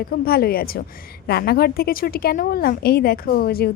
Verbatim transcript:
খুব ভালোই আছো। রান্নাঘর থেকে ছুটি কেন বললাম, এই দেখো যে